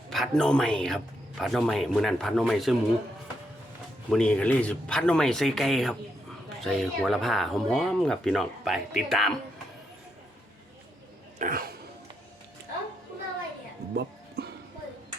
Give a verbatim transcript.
ผัดหน่อไม้ครับผัดหน่อไม้มื้อนั้นผัดหน่อไม้ใส่หมูมื้อนี้ก็เลยสิผัดหน่อไม้ใส่ไก่ครับใส่หัวละผ้าหอมๆครับพี่น้องไปติดตามบ๊อบ